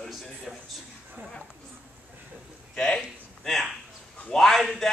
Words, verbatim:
Notice any difference? Okay? Now, why did that